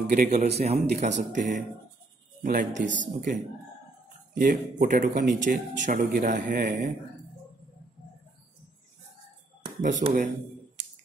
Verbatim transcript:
Grey colour से हम दिखा सकते हैं, लाइक दिस। ओके, ये पोटैटो का नीचे शैडो गिरा है, बस हो गया।